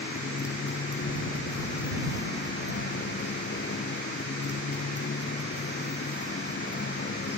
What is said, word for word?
(no speech)